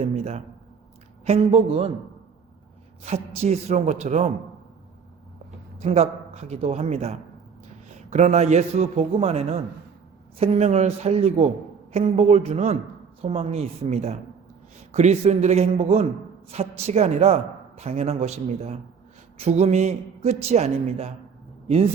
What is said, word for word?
됩니다. 행복은 사치스러운 것처럼 생각하기도 합니다. 그러나 예수 복음 안에는 생명을 살리고 행복을 주는 소망이 있습니다. 그리스도인들에게 행복은 사치가 아니라 당연한 것입니다. 죽음이 끝이 아닙니다. 인생